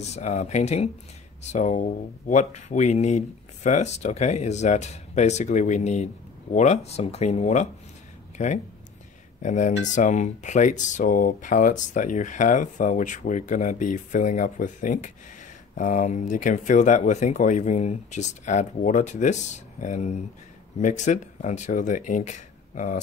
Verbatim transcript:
uh, painting. So what we need first, okay, is that basically we need water, some clean water, okay, and then some plates or palettes that you have, uh, which we're gonna be filling up with ink. Um, you can fill that with ink, or even just add water to this and mix it until the ink uh,